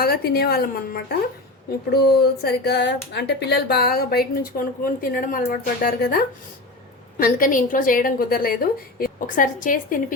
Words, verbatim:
బాగా తినేవాళ్ళం అనమాట. ఇప్పుడు సరిగ్గా అంటే పిల్లలు బాగా బయట నుంచి కొనుక్కొని తినడం అలవాటు పడ్డారు కదా, అందుకని ఇంట్లో చేయడం కుదరలేదు. ఒకసారి చేసి తినిపి